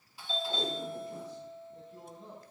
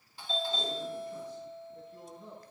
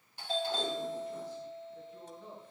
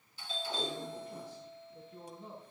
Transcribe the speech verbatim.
That you will know.